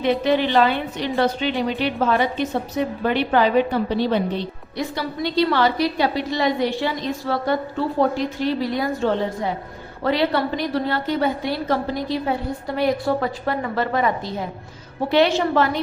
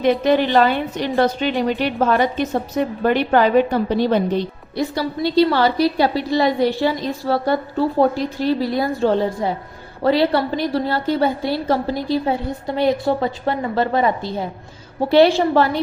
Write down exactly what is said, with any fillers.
देखते हैं Reliance industry limited Bharat की सबसे बड़ी प्राइवेट कंपनी बन गई। इस कंपनी की मार्केट कैपिटलाइजेशन इस वक्त दो सौ तैंतालीस बिलियन डॉलर्स है और यह कंपनी दुनिया की बेहतरीन कंपनी की फहरिस्त में एक सौ पचपन नंबर पर आती है। मुकेश अंबानी